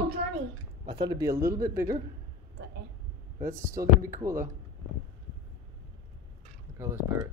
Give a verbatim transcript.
Johnny. I thought it'd be a little bit bigger. But, yeah. But it's still gonna be cool though. Look at all those pirates.